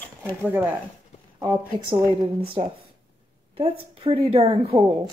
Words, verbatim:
Like, look at that. All pixelated and stuff. That's pretty darn cool.